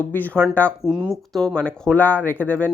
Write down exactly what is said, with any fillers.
চব্বিশ ঘন্টা উন্মুক্ত মানে খোলা রেখে দেবেন